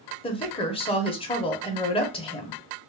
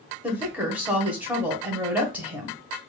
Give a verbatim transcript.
The vicar saw his trouble and rode up to him.